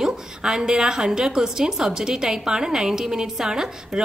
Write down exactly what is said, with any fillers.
And there are one hundred questions, objective type ആണ്, ninety minutes ആണ്.